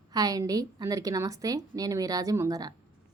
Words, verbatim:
Hi అండి, అందరికీ నమస్తే. నేను మీ రాజీ ముంగర.